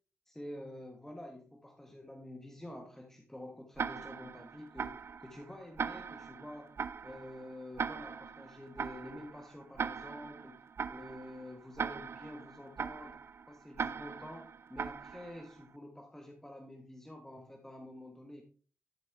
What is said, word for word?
C'est euh, voilà, il faut partager la même vision. Après, tu peux rencontrer des gens dans ta vie que, que tu vas aimer, que tu vas euh, voilà, partager des- les mêmes passions par exemple. Euh, vous allez bien vous entendre, passer du bon temps. Mais après, si vous ne partagez pas la même vision, bah, en fait, à un moment donné,